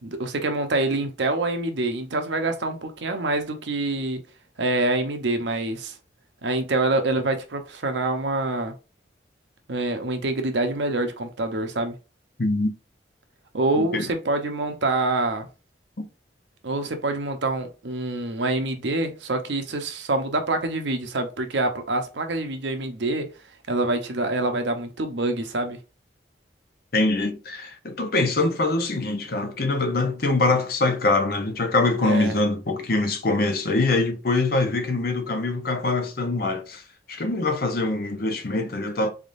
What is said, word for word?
Você quer montar ele Intel ou A M D? Intel você vai gastar um pouquinho a mais do que é, A M D, mas a Intel ela, ela vai te proporcionar uma, é, uma integridade melhor de computador, sabe? Uhum. Ou Ok. você pode montar, ou você pode montar um, um A M D, só que isso só muda a placa de vídeo, sabe? Porque a- as placas de vídeo A M D, ela vai te dar, ela vai dar muito bug, sabe? Entendi. Eu estou pensando em fazer o seguinte, cara, porque na verdade tem um barato que sai caro, né? A gente acaba É, economizando um pouquinho nesse começo aí, aí depois vai ver que no meio do caminho vai acabar gastando mais. Acho que é melhor fazer um investimento ali. Eu estava